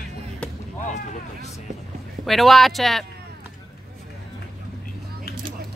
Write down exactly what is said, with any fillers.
Way to watch it.